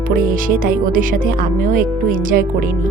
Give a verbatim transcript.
পড়ে এসে, তাই ওদের সাথে আমিও একটু এনজয় করে নিই।